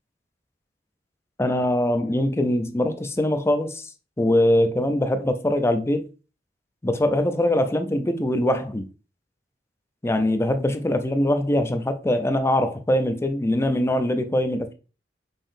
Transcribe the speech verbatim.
انا يمكن ما رحت السينما خالص، وكمان بحب اتفرج على البيت. بتفرج بحب اتفرج على افلام في البيت ولوحدي. يعني بحب اشوف الافلام لوحدي عشان حتى انا اعرف اقيم الفيلم، لان انا من النوع اللي بيقيم الافلام.